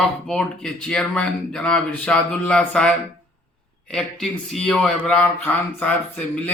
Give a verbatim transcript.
Board के chairman जनाब इरशादुल्लाह साहब, एक्टिंग सीईओ इब्रार खान साहब से मिले।